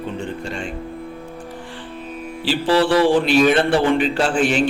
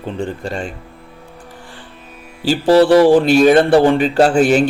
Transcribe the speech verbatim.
கொண்டிருக்கிறாய். இப்போதோ நீ இழந்த ஒன்றிற்காக ஏங்கி